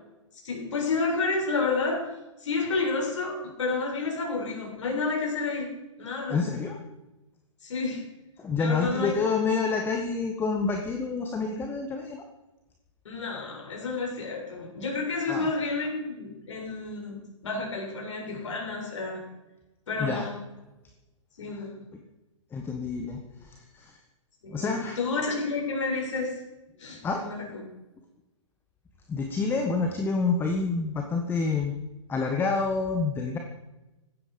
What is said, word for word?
Sí, pues sí da Juárez, la verdad, sí es peligroso, pero más bien es aburrido. No hay nada que hacer ahí. ¿En Nada. serio? Sí, ¿Ya la no hay verdad no hay. tiroteo en medio de la calle con vaqueros americanos entre medio, no? No, eso no es cierto. Yo creo que eso es más Ah, bien en, en Baja California, en Tijuana, o sea, pero ya, no. Sí, no. entendible. O Sí. sea, ¿Tú de Chile qué me dices? ¿Qué ah, me recomiendas? de Chile, bueno, Chile es un país bastante alargado, delgado,